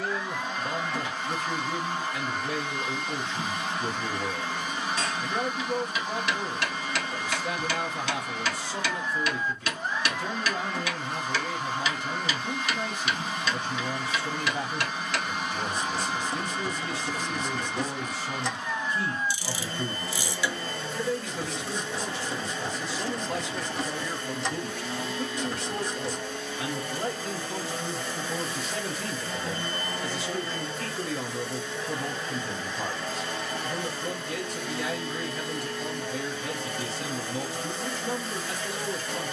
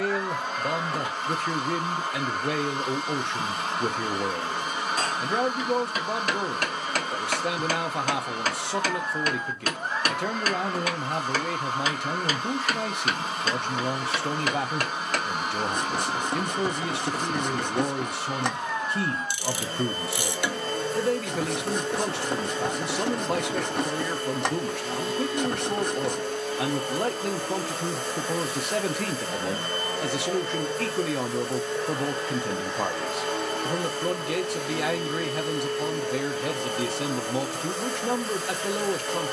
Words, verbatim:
Sail, Bond, with your wind, and wail, O ocean, with your whirl. And round he goes to Bob Gurley, that was standing now for half a one, sucking at four he could get. I turned around and wouldn't have the weight of my tongue, and who should I see, dodging along stony battle, and Jones was Insolvious to feel his lord's son, he of the proven sword. The baby policeman coached from his pass, and summoned by special courier from Boomerstown, quickly restored order, and with lightning promptitude proposed the seventeenth of the month as a solution equally honourable for both contending parties. From the floodgates of the angry heavens upon the bared heads of the assembled multitude, which numbered at the lowest